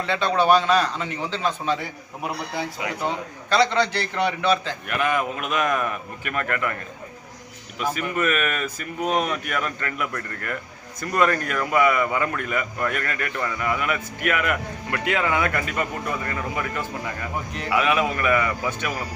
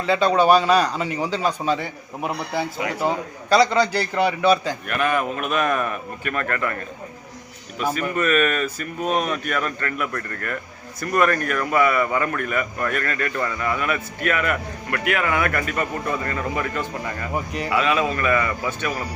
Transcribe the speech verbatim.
லேட்டாக கூட வாங்கினா ஆனால் நீங்கள் வந்து நான் சொன்னார். ரொம்ப ரொம்ப தேங்க்ஸ். வந்துட்டோம், கலக்கிறோம், ஜெயிக்கிறோம். ரெண்டு வார்த்தை. ஏன்னா உங்களை தான் முக்கியமாக கேட்டாங்க. இப்போ சிம்பு சிம்பும் டிஆரும் ட்ரெண்டில் போயிட்டு இருக்கு. சிம்பு வரை இன்றைக்கி ரொம்ப வர முடியல, ஏற்கனவே டேட் வாங்கினேன். அதனால டிஆரை நம்ம டிஆரை தான் கண்டிப்பாக கூப்பிட்டு வந்துருக்கேன்னு ரொம்ப ரிக்வஸ்ட் பண்ணாங்க. ஓகே, அதனால உங்களை ஃபஸ்ட்டே உங்களை